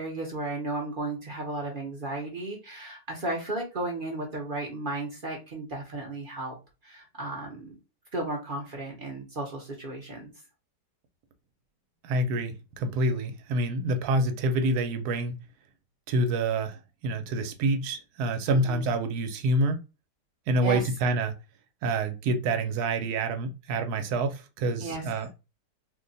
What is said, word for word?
areas where I know I'm going to have a lot of anxiety. Uh, so I feel like going in with the right mindset can definitely help um, feel more confident in social situations. I agree completely. I mean, the positivity that you bring to the, you know, to the speech, uh, sometimes I would use humor in a way to Yes, kind of uh, get that anxiety out of out of myself because yes.